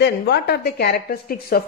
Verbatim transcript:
Then what are the characteristics of